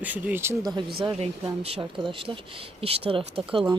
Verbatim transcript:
üşüdüğü için daha güzel renklenmiş arkadaşlar. İç tarafta kalan